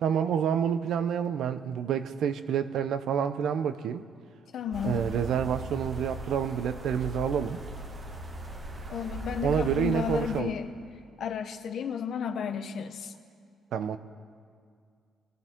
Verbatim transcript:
Tamam, o zaman bunu planlayalım. Ben bu backstage biletlerine falan filan bakayım. Tamam. Ee, rezervasyonumuzu yaptıralım, biletlerimizi alalım. Olur. Ben de Ona göre yine kaplumbağaları konuşalım. bir araştırayım. O zaman haberleşiriz. Tamam.